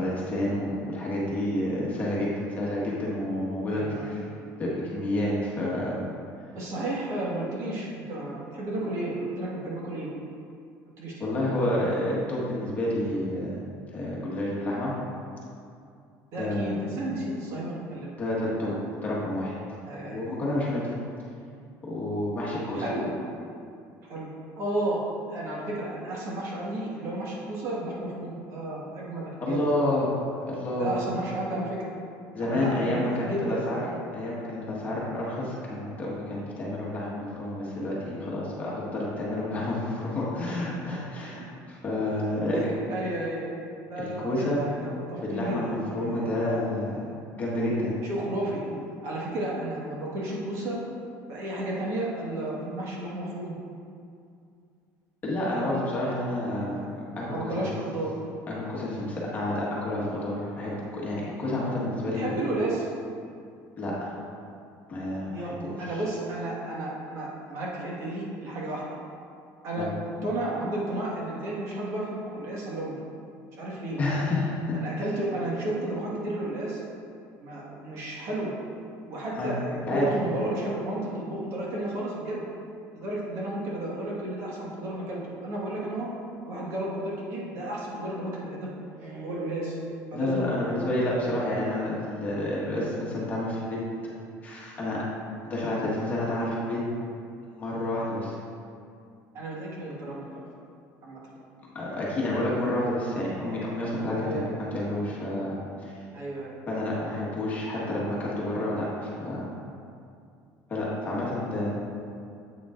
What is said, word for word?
الاستهام والحاجات دي سهلة جدًا، سهلة جدًا وموجودة ب بكميات ف بس صحيح آه، ما قُلتليش أنت بتحب تاكل إيه؟ أنا قُلت لك باحب آكل إيه، ما قُلتليش تاني. والله هو الtop بالنسبة لي آآ جلاش باللحمة، ده أكيد، ده ده إزاي نسيته صحيح وأنا باكلمك؟ ده ده الtop ده رقم واحد آآ ومكرونة بشاميل ومحشي الكوسة. حلو، حلو. آه، أنا على فكرة أنا أحسن محشي عندي اللي هو محشي الكوسة بلحمة مفرومة، ده أجمد الحاجات، الله! ده الله! أحسن محشي عندي على فكرة. أنا زمان لأ، أنا أيام ما باحبه كانت جدًا. الأسعار أيام ما كانت الأسعار أرخص، كانت أمي كانت بتعمله بلحمة مفرومة، بس دلوقتي خلاص بقى بطّلت تعمله بلحمة مفرومة. ف أيوه، أيوه. لا، لأ، بجد الكوسة أنا في متّفقين اللحمة جدًا في الموضوع المفرومة ده. ده جامدة جدًا. شيء خرافي. على فكرة أنا ما باكلش كوسة بأي حاجة تانية إلا في المحشي باللحمة المفرومة، لأ، أنا برضه بصراحة إن أنا آكل ما كوسة باكلهاش في كخضار. آكل كوسة في مسقعة، لأ، آكلها في خضار، باحب الك يعني الكوسة عامةً بالنسبة لي بتحب من القلقاس؟ لأ، ما ما يالّا، أنا باحبوش. بُص أنا أنا أنا معاك في الحتّة دي لحاجة واحدة. أنا إمم. مقتنع عندي اقتناع إن بيتهيأ لي ما فيش حد بيعرف يطبخ قلقاس إلا أمي، مش عارف ليه. أنا أكلت أنا شُفت طبخات كتير للقلقاس ما مش حلوة، وحتى أنا دُقته عارف. من برّه مش حلو، مامتي بتطبخه بطريقة تانية خالص بجد، لدرجة إن أنا ممكن أدوقه لك تقول لي ده أحسن خضار أنا أكلته. أنا باقول لك أنا أهو واحد جرّب خضار جديد، ده أحسن خضار دُقته، إيه ده! هو القلقاس، لا، لا، فلازم لأ، أنا بالنسبة أجرّبه. لي لأ، بصراحة يعني أنا ال القلقاس مثلًا اتعمل في البيت، أنا داخل على ثلاثين سَنة اتعمل في البيت مرّة واحدة بس. أنا متأكد إن طريقة مختلفة عامةً. أ أكيد أنا باقول لك مرّة واحدة بس، يعني أمي أمي أصلًا في العادي ما بتعم ما بتعملوش، ف أيوه، أيوه. فأنا لأ، ما باحبوش حتى لمّا أكلته برّه لأ، ف فلأ، فعامةً ده